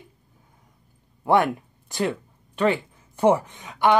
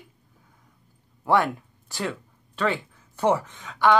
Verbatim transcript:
One, two, three, four. Uh